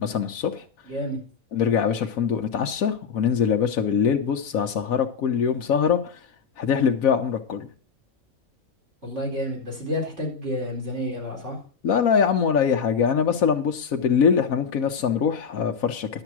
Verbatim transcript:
مثلا الصبح، جامد. نرجع يا باشا الفندق نتعشى، وننزل يا باشا بالليل. بص هسهرك كل يوم سهرة هتحلف بيها عمرك كله. والله جامد، بس دي هتحتاج ميزانية بقى، صح؟ لا لا يا عم ولا اي حاجة. يعني مثلا بص بالليل احنا ممكن اصلا نروح آه، فرشة